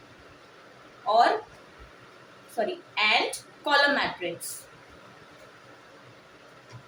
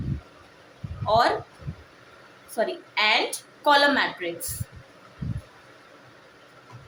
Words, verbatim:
or sorry and column matrix.